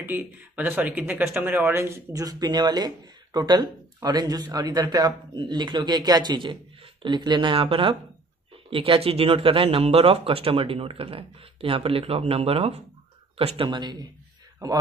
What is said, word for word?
मतलब सॉरी कितने कस्टमर है ऑरेंज जूस पीने वाले टोटल ऑरेंज जूस। और इधर पे आप लिख लो कि क्या चीज़ है, तो लिख लेना यहाँ पर आप, ये क्या चीज़ डिनोट कर रहा है, नंबर ऑफ कस्टमर डिनोट कर रहा है, तो यहाँ पर लिख लो आप नंबर ऑफ कस्टमर है ये।